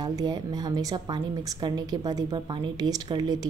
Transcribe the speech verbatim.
डाल दिया है। मैं हमेशा पानी मिक्स करने के बाद एक बार पानी टेस्ट कर लेती हूँ।